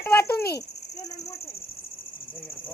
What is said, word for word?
तुम्ही